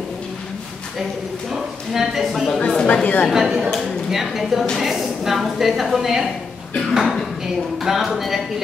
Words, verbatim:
Un batidor. ¿Ya? Entonces, van ustedes a poner, eh, van a poner aquí